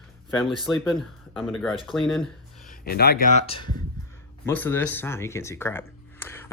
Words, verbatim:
Family sleeping, I'm in the garage cleaning, and I got most of this, oh, you can't see crap.